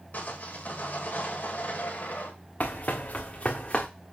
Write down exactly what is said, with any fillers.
(no speech)